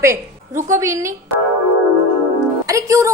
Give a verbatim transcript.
पे। रुको भी इन्नी, अरे क्यों